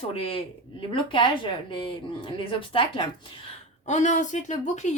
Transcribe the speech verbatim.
sur les, les blocages, les, les obstacles. On a ensuite le bouclier